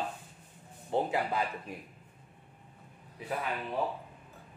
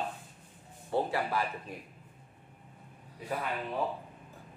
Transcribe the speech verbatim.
bốn trăm ba mươi nghìn. Thì số hai mươi mốt